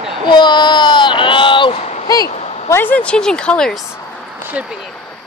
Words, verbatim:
Whoa! Hey, why isn't it changing colors? Should be.